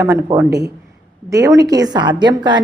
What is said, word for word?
అనుకోండి, దేవునికి సాధ్యం కాని